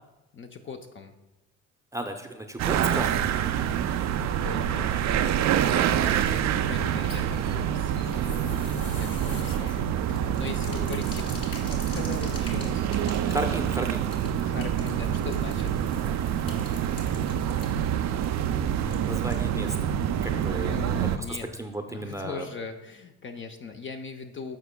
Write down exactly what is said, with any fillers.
На Чукотском. А, на, на Чукотском? Но если вы говорите... Харбин, Харбин. Харбин, да, что значит? Название места. Как бы, ну, просто с таким вот именно... Тоже, конечно. Я имею в виду